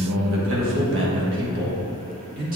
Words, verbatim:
from the pitiful men and people